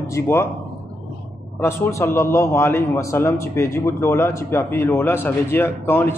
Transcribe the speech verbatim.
Jibwa Rasul sallallahu alayhi wa sallam tu peux dire lola tu peux appeler lola ça veut dire quand